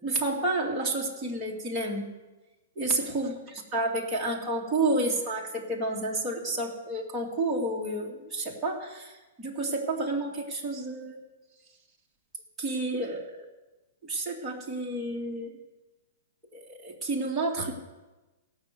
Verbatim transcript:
ne font pas la chose qu'ils qu'ils aiment. Ils se trouvent juste avec un concours, ils sont acceptés dans un seul, seul, euh, concours, ou euh, je sais pas. Du coup, c'est pas vraiment quelque chose euh, qui, euh, je sais pas, qui, qui nous montre